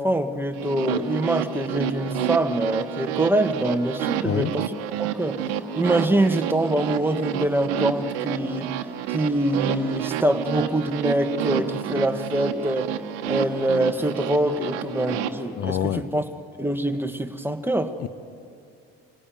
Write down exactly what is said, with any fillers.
enfants, ou plutôt l'image que j'ai d'une femme euh, qui est correcte dans le sud, je vais pas supporter. Donc, euh, imagine, je tombe amoureux d'une délinquante qui, qui se tape beaucoup de mecs, euh, qui fait la fête, euh, elle euh, se drogue et tout. Ben, est-ce que Ouais. tu penses que c'est logique de suivre son cœur?